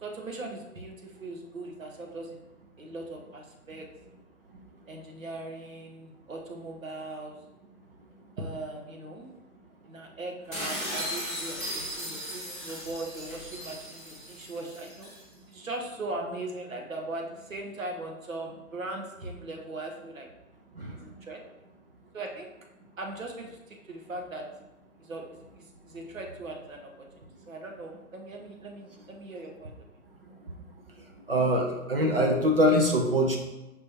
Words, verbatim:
So automation is beautiful, it's good, it has helped us in a lot of aspects, engineering, automobiles, um, you know, in our aircraft, robots, the washing machine, the dishwasher, you know. It's just so amazing like that. But at the same time, on some grand scheme level, I feel like it's a threat. So I think I'm just going to stick to the fact that it's a, it's, it's a threat to and an opportunity. So I don't know. Let me let me let me let me hear your point of view. Uh, I mean, I totally support